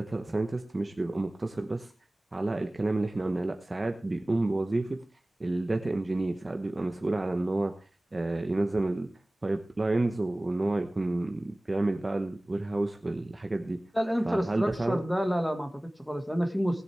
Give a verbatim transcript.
dاتا ساينتست مش بيبقى مقتصر بس على الكلام اللي احنا قلناه، لا ساعات بيقوم بوظيفة الداتا انجينير، ساعات بيبقى مسؤول على ان هو آه، ينظم البايب لاينز وان هو يكون بيعمل بقى الوير هاوس والحاجات دي. لا فهل ده الانفراستراكشر فعلا؟ ده لا لا ما اعتقدش خالص، لان في